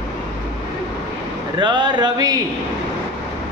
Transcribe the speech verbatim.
र रवि।